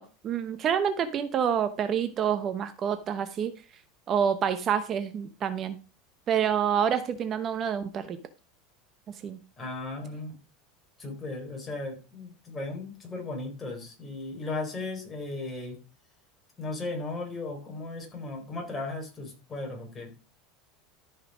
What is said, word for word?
Mm, generalmente pinto perritos o mascotas así, o paisajes también. Pero ahora estoy pintando uno de un perrito, así. Ah, súper, o sea, te parecen súper bonitos. Y, y los haces, eh, no sé, en óleo, ¿cómo es, cómo, cómo trabajas tus cuadros o qué?